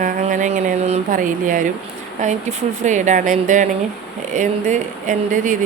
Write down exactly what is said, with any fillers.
അങ്ങനെ എങ്ങനെയാണെന്നൊന്നും പറയില്ല ആരും. എനിക്ക് ഫുൾ ഫ്രീഡാണ്. എന്ത് വേണമെങ്കിൽ എന്ത് എൻ്റെ രീതി